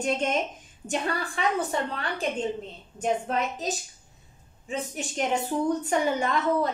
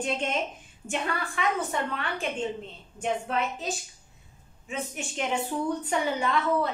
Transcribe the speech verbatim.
जगह जहां हर मुसलमान के दिल में जज्बा इश्क इश्क रसूल सल्लल्लाहु